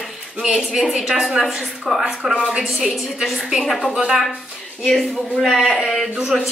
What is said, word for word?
mieć więcej czasu na wszystko, a skoro mogę dzisiaj i dzisiaj też jest piękna pogoda, jest w ogóle dużo